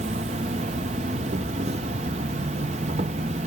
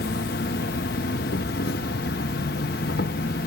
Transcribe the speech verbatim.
(no speech)